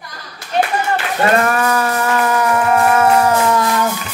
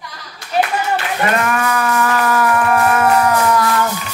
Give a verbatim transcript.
Ta-da!